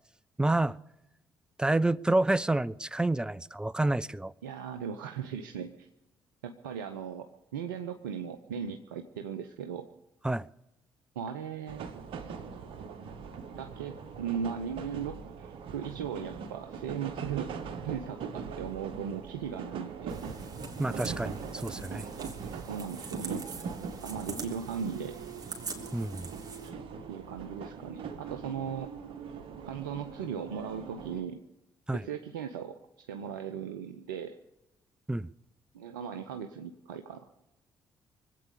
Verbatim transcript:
まあ、だいぶプロフェッショナルに近いんじゃないですか。わかんないですけど。いやー、でもわかんないですね。やっぱりあの、人間ドックにも年にいっかい行ってるんですけど、はい。もうあれだけ、うんまあ人間ドック以上にやっぱ精密検査とかって思うともうキリがなくて、まあ確かに、そうですよね。そうなんですよね。あまあできる範囲でってうん。いう感じですかね。あとその、肝臓の薬をもらうときに、はい。血液検査をしてもらえるんで、うん。それがまあにかげつにいっかいかな。